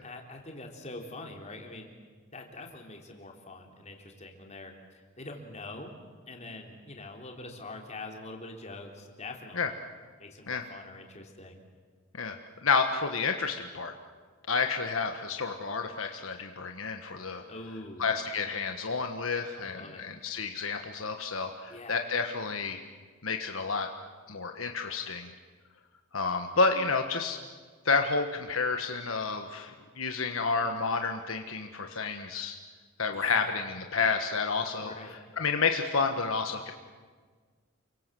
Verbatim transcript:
I I think that's so funny, right? I mean, that definitely makes it more fun and interesting when they're they don't know, and then, you know, a little bit of sarcasm, a little bit of jokes Yeah. definitely makes it more Yeah. fun or interesting. Yeah. Now, for the interesting part, I actually have historical artifacts that I do bring in for the Ooh. class to get hands-on with I love and it. and see examples of, so Yeah. that definitely makes it a lot more interesting. Um, but, you know, just that whole comparison of using our modern thinking for things that were Yeah. happening in the past, that also Right. I mean, it makes it fun, but it also c